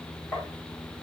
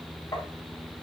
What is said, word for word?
(no speech)